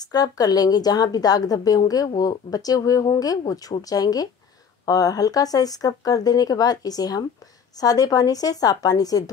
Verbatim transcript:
Scrub कर लेंगे, जहाँ भी दाग धब्बे होंगे वो बचे हुए होंगे वो छूट जाएंगे। और हल्का सा स्क्रब कर देने के बाद इसे हम सादे पानी से साफ पानी से